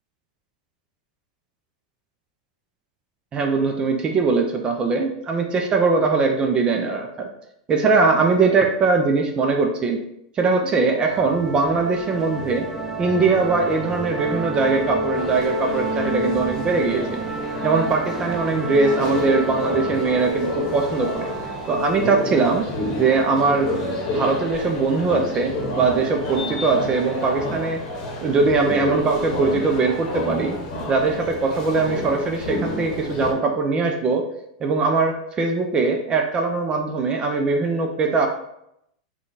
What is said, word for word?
হ্যাঁ বন্ধু, তুমি ঠিকই বলেছো। তাহলে আমি চেষ্টা করবো তাহলে একজন ডিজাইনার রাখার। এছাড়া আমি যেটা একটা জিনিস মনে করছি, সেটা হচ্ছে এখন বাংলাদেশের মধ্যে ইন্ডিয়া বা এই ধরনের বিভিন্ন জায়গায় কাপড়ের জায়গার কাপড়ের চাহিদা কিন্তু অনেক বেড়ে গিয়েছে। যেমন পাকিস্তানি অনেক ড্রেস আমাদের বাংলাদেশের মেয়েরা কিন্তু খুব পছন্দ করে। তো আমি চাচ্ছিলাম যে আমার ভারতে যেসব বন্ধু আছে বা যেসব পরিচিত আছে, এবং পাকিস্তানে যদি আমি এমন কাউকে পরিচিত বের করতে পারি যাদের সাথে কথা বলে আমি সরাসরি সেখান থেকে কিছু জামা কাপড় নিয়ে আসবো, এবং আমার ফেসবুকে অ্যাড চালানোর মাধ্যমে আমি বিভিন্ন ক্রেতা